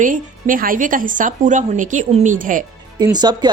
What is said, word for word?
में हाईवे का हिस्सा पूरा होने की उम्मीद है। इन सब के